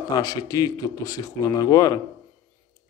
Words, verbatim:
taxa aqui que eu estou circulando agora,